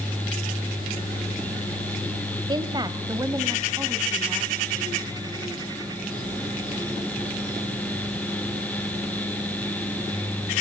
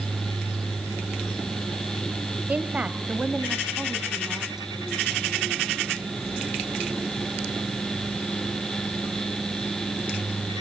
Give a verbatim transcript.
In fact, the women must always be modest.